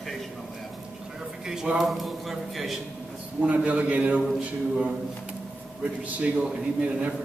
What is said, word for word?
Clarification on that. Clarification? Well, a little clarification. That's the one I delegated over to uh, Richard Siegel, and he made an effort